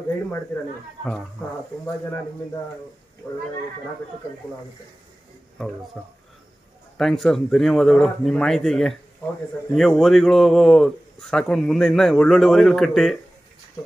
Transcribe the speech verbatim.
Guide ಮಾಡ್ತೀರಾ ನೀವು. ತುಂಬಾ ಜನ ನಿಮ್ಮಿಂದ ಒಳ್ಳೆ ಚೆನ್ನಾಗಿ ಅನುಕೂಲ ಆಗುತ್ತೆ. ಹೌದು ಸರ್, ಥ್ಯಾಂಕ್ಸ್ ಸರ್, ಧನ್ಯವಾದಗಳು ನಿಮ್ಮ ಮಾಹಿತಿಗೆ. ಓಕೆ ಸರ್, ಹಿಂಗೆ ಓರಿಗಳು ಸಾಕೊಂಡು ಮುಂದೆ ಇನ್ನೂ ಒಳ್ಳೊಳ್ಳೆ ಓರಿಗಳು ಕಟ್ಟಿ